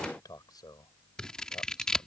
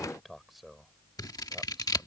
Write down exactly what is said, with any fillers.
talk. So that,